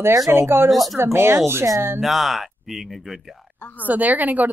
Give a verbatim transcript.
They're so going to go to Mister the Gold mansion. Is not being a good guy. Uh-huh. So they're going to go to